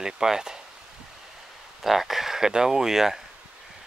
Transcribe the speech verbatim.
Липает. Так, ходовую я